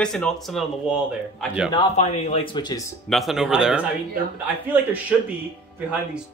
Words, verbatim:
missing something on the wall there. I yep. cannot find any light switches. Nothing over there? This. I mean, yeah. there, I feel like there should be behind these